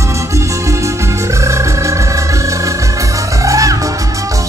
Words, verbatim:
(no speech)